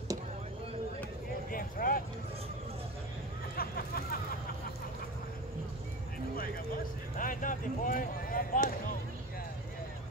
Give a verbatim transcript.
Damn right. Ain't nobody got busted. Nine nothing, boy. Got busted.